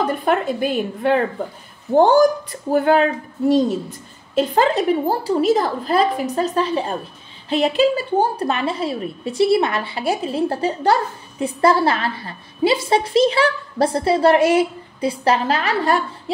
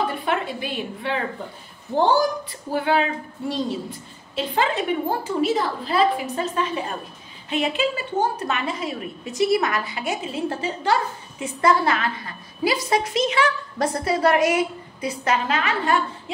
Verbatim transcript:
الفرق بين verb want و verb need. الفرق بين want و need هقولها لك في مثال سهل قوي. هي كلمة want معناها يريد، بتيجي مع الحاجات اللي انت تقدر تستغنى عنها، نفسك فيها بس تقدر ايه؟ تستغنى عنها.